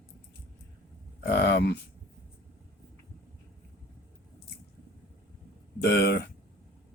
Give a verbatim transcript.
Um, the